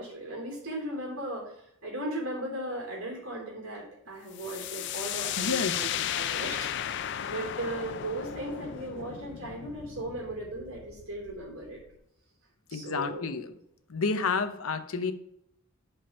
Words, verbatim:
And we still remember. I don't remember the adult content that I have watched, like all the adult Yes. content I have watched. But uh, those things that we watched in childhood are so memorable that we still remember it. So Exactly. They have actually